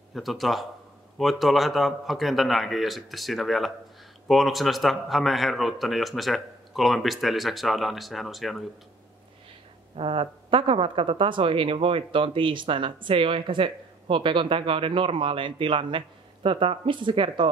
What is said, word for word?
Ja tota, voittoa lähdetään hakemaan tänäänkin ja sitten siinä vielä bonuksena sitä Hämeen herruutta, niin jos me se kolmen pisteen lisäksi saadaan, niin sehän on hieno juttu. Ää, takamatkalta tasoihin ja voittoon tiistaina. Se ei ole ehkä se H P K:n tämän kauden normaalein tilanne. Tota, mistä se kertoo